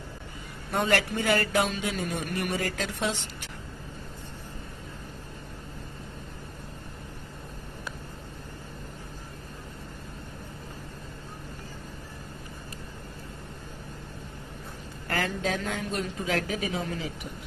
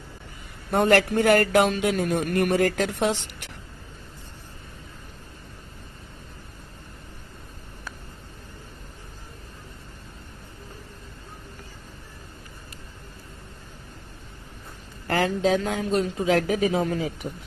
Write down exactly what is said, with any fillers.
Now let me write down the numerator first. And then I am going to write the denominator.